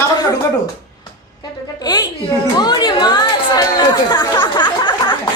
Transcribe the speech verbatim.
আবার কাটো কাটো কাটো কাটো এই ওরে মাশাআল্লাহ